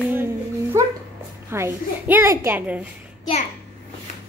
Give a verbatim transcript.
foot हाय ये देख क्या कर क्या